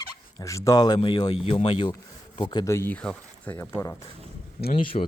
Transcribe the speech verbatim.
Ждали ми його, йо-маю, поки доїхав цей апарат. Ну нічого,